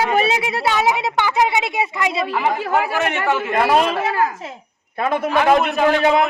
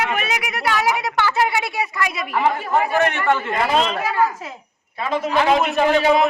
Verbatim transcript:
বললে কি তো তাহলে কিন্তু পাচারকারী কেস খাই যাবি। আমাকে কি করে নিলি কালকে? কেন কেন তোমরা কাউকে বলে যাও?